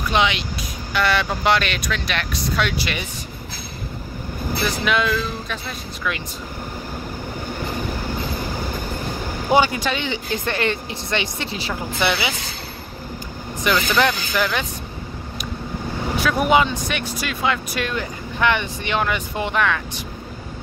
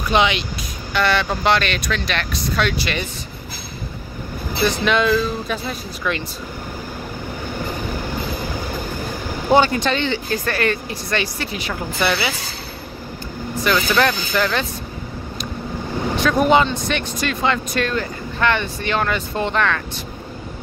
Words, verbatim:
Like uh, Bombardier Twindex coaches, there's no destination screens. All I can tell you is that it, it is a city shuttle service, so a suburban service. Triple one six two five two has the honours for that.